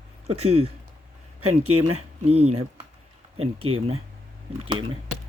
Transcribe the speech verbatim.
ก็คือแผ่นเกมนะนี่นะครับแผ่นเกมนะแผ่นเกมนะ